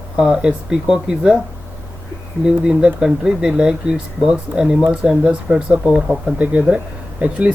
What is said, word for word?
uh, yes, peacock is a live in the country. They like eats bugs, animals, and the spreads of power hop ಅಂತ ಕೇಳಿದ್ರೆ actually